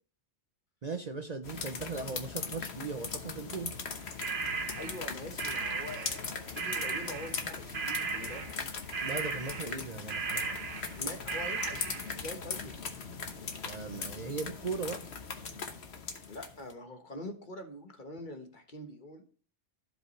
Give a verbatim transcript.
ماشي يا باشا، دي كانت داخله، هو ما شاطهاش دي، هو شاطها في الجون. ايوه ماشي، هو دي قريبه اهو. لا ده في النقطه ايه ده يا جماعه؟ لا هو ايه جاي قصدي هي دي الكوره بقى. لا ما هو قانون الكوره بيقول، قانون التحكيم بيقول